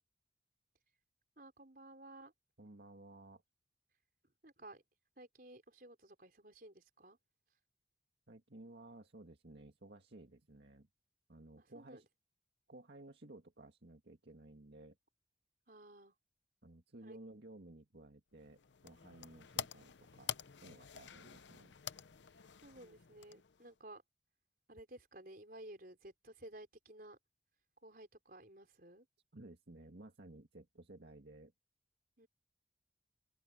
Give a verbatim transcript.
あー、こんばんは。こんばんは。なんか、最近お仕事とか忙しいんですか？最近はそうですね、忙しいですね。あの、あ、そ後輩し、うなんです。後輩の指導とかしなきゃいけないんで、ああの、通あ、あれ、常の業務に加えて、後輩の指導とか、そういうのが大変ですね。そうなんですね。なんか、あれですかね。いわゆる Z 世代的な後輩とかいます？そうですね、まさに Z 世代で、うん。